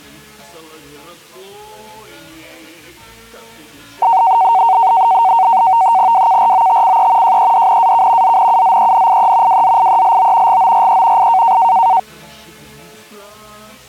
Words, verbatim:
Соловей разбойник, как ты